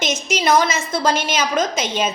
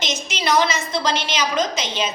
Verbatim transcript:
tasty નવો નાસ્તો બનીને આપણો તૈયાર